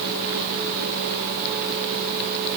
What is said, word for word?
(no speech)